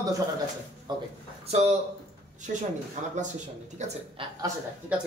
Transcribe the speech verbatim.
দর্শকের কাছে। ওকে, সো শেষ হয়নি আমার ক্লাস, শেষ হয়নি, ঠিক আছে, আসে যাক, ঠিক আছে।